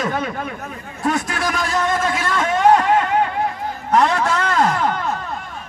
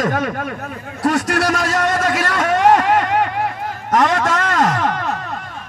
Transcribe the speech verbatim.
कुश्ती में मजा आवता कि ना हो आवता